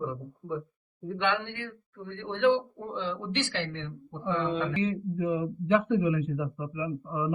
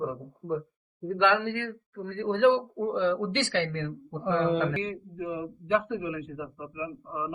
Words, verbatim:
बरोबर. बरं. म्हणजे गाळ म्हणजे म्हणजे ह्याचा उ- अ, उद्देश काय मेन? अं, की ज- जास्त ज्वलनशील असतं आपल्या